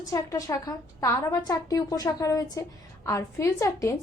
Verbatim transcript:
হচ্ছে একটা শাখা, তার আবার চারটি উপশাখা রয়েছে। আর ফিউচার টেন্স